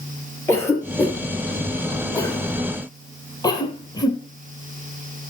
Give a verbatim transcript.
(no speech)